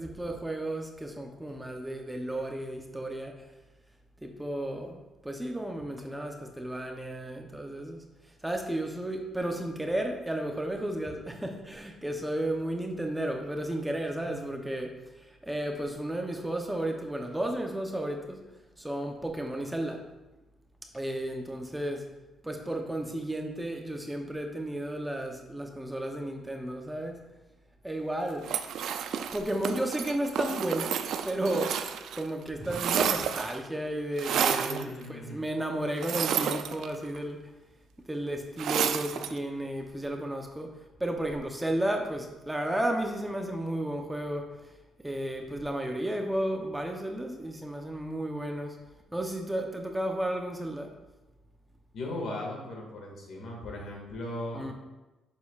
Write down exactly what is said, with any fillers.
tipo de juegos que son como más de, de lore, de historia, tipo, pues sí, como me mencionabas, Castlevania y todos esos. Sabes que yo soy, pero sin querer, y a lo mejor me juzgas, que soy muy nintendero, pero sin querer, ¿sabes? Porque, eh, pues uno de mis juegos favoritos, bueno, dos de mis juegos favoritos son Pokémon y Zelda. Eh, entonces, pues por consiguiente, yo siempre he tenido las, las consolas de Nintendo, ¿sabes? E igual, Pokémon yo sé que no es tan bueno, pero como que esta misma nostalgia y de, de pues me enamoré con el tiempo, así del, del estilo que tiene, pues ya lo conozco. Pero por ejemplo, Zelda, pues la verdad a mí sí se me hace muy buen juego. Eh, pues la mayoría he jugado varios Zeldas y se me hacen muy buenos. No sé si te, te ha tocado jugar algún Zelda. Yo he jugado, pero por encima, por ejemplo... Mm.